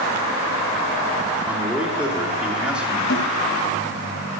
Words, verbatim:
On the way thither he asked me,